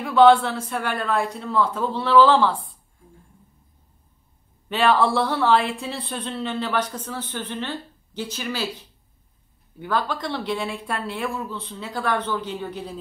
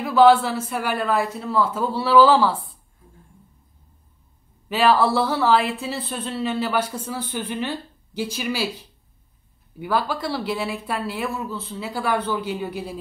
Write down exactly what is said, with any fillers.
Bazılarını severler ayetinin muhatabı. Bunlar olamaz. Veya Allah'ın ayetinin sözünün önüne başkasının sözünü geçirmek. Bir bak bakalım gelenekten neye vurgunsun, ne kadar zor geliyor gelenek.